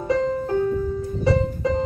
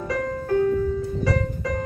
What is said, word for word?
(no speech)